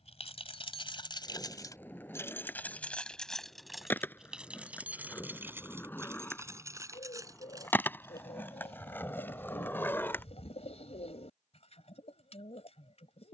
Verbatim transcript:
(no speech)